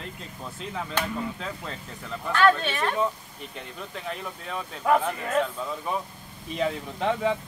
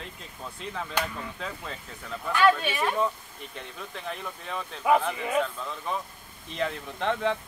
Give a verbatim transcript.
Que cocina, me da con usted, pues que se la pasen buenísimo y que disfruten ahí los videos del canal de Salvador Go y a disfrutar, ¿verdad?